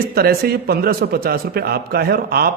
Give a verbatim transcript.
इस तरह से ये पंद्रह सौ पचास रुपये आपका है और आप